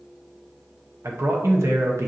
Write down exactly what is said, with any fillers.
I brought you there